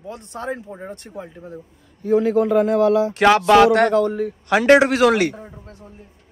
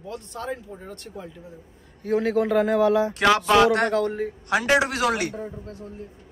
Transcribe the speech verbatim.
बहुत सारे इंपोर्टेड अच्छी क्वालिटी में। देखो यूनिकॉर्न रहने वाला है, क्या बात है, hundred rupees only, hundred rupees only.